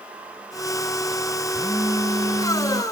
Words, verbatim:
(no speech)